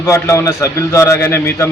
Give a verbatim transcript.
అందుబాటులో ఉన్న సభ్యుల ద్వారా గానే మిగతా